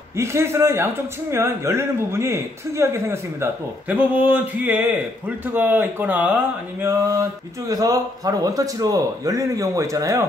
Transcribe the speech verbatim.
이 케이스는 양쪽 측면 열리는 부분이 특이하게 생겼습니다. 또 대부분 뒤에 볼트가 있거나 아니면 이쪽에서 바로 원터치로 열리는 경우가 있잖아요.